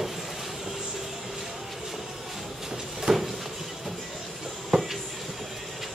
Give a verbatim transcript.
(no speech)